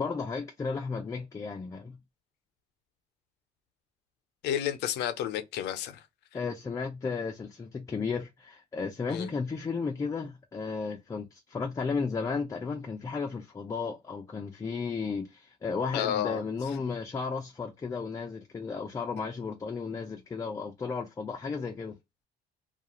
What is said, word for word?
برضه حاجات كتيرة لأحمد مكي يعني فاهم. ايه اللي انت سمعته المكي مثلا؟ آه سمعت آه سلسلة الكبير. آه سمعت مم. كان في فيلم كده آه كنت اتفرجت عليه من زمان تقريبا، كان في حاجة في الفضاء أو كان في آه واحد آه، اه، منهم شعره أصفر كده ونازل كده، أو شعره معلش برتقاني ونازل كده، أو أو طلعوا الفضاء حاجة زي كده.